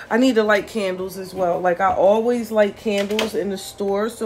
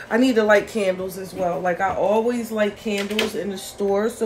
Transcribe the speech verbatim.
I need to light candles as well. Like, I always light candles in the store. So